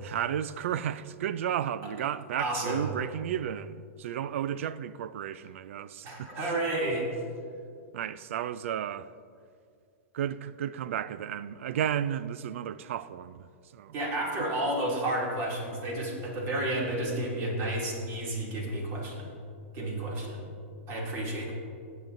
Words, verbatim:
That is correct. Good job. You got back awesome. to breaking even. So you don't owe to Jeopardy Corporation, I guess. Hooray! Nice. That was a good, good comeback at the end. Again, this is another tough one. So. Yeah, after all those hard questions, they just, at the very end, they just gave me a nice, easy give me question. Give me question. I appreciate it.